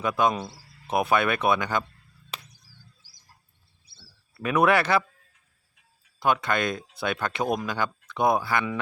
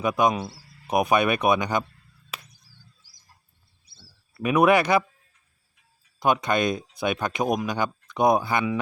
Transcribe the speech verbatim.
ก็ต้องก่อไฟไว้ก่อนนะครับเมนูแรกครับทอดไข่ใส่ผักชะอมนะครับก็หั่น